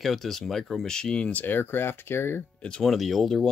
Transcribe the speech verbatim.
Check out this Micro Machines aircraft carrier. It's one of the older ones.